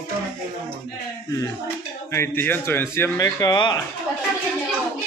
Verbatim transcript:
Hmm. Hei ti hian chaw siam mek a.